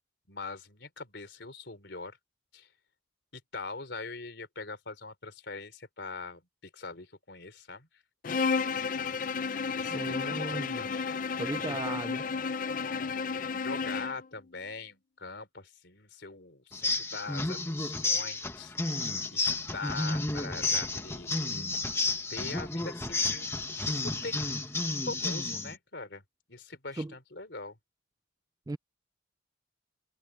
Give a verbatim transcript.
mas minha cabeça eu sou o melhor e tal. Aí eu iria pegar fazer uma transferência pra Pixabay que eu conheço, sabe? Sim, tô ligado. Jogar também um campo assim, ser o centro das atenções, estar para ter a vida assim, super famoso, né, cara? Ia ser Sup- bastante legal.